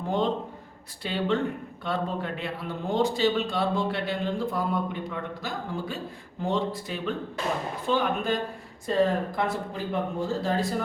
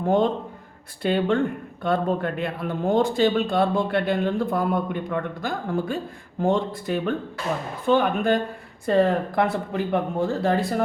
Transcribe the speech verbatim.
மோர் stable கார்போகேட்டையான். அந்த மோர் stable கார்போகேட்டையான்லேருந்து form ஆகக்கூடிய product தான் நமக்கு மோர் ஸ்டேபிள் ப்ராடக்ட். ஸோ அந்த கான்செப்ட் படி பார்க்கும்போது த அடிஷன்